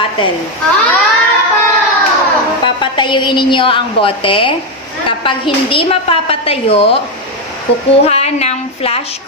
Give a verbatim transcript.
Bottle. Papatayuin ninyo ang bote. Kapag hindi mapapatayo, kukuha ng flash